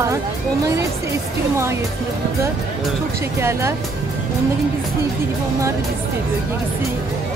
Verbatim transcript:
Onların hepsi espri mahiyetinde burada. Evet. Çok şekerler. Onların bizi sevdiği gibi onlar da bizi seviyor. Gerisi